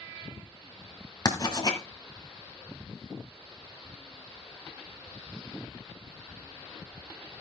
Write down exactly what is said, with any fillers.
(no speech)